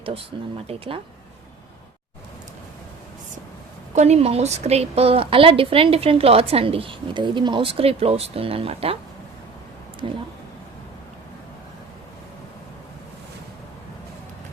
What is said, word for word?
వస్తుందన్నమాట ఇట్లా. కొన్ని మౌస్ క్రేప్ అలా డిఫరెంట్ డిఫరెంట్ క్లాత్స్ అండి. ఇది ఇది మౌస్ క్రేప్లో వస్తుందన్నమాట. ఇలా